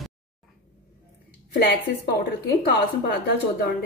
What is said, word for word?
Flaxseeds powder కి కావాల్సిన పదార్థాలు చూద్దామండి.